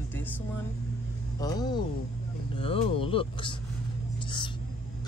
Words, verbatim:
This one, oh no, look,